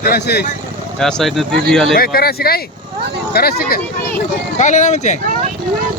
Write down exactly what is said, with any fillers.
या साईडनं दिली आले कराशी काय कराशी काय ना म्हणते